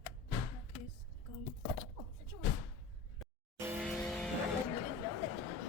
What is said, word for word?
Cookies, gum. Oh, shut your mouth.